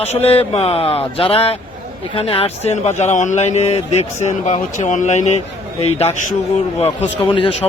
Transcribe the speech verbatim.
আসলে যারা এখানে আসছেন বা যারা অনলাইনে দেখছেন বা হচ্ছে অনলাইনে এই ডাকসুর খোঁজখবর নিয়েছেন